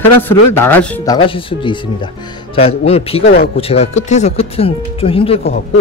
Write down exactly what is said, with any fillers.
테라스를 나가시, 나가실 수도 있습니다. 자, 오늘 비가 와갖고 제가 끝에서 끝은 좀 힘들 것 같고